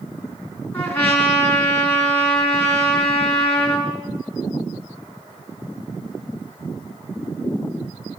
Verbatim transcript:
(no speech)